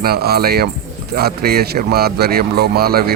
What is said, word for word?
ఆలయం ఆత్రేయ శర్మ ఆధ్వర్యంలో మాల